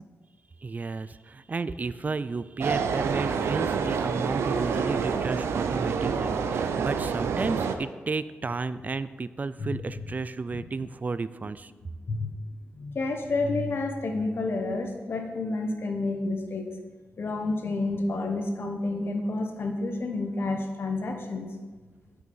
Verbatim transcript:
Yes, and if a U P I payment fails, the amount usually returns automatically. But sometimes it takes time and people feel stressed waiting for refunds. Cash rarely has technical errors, but humans can make mistakes. Wrong change or miscounting can cause confusion in cash transactions.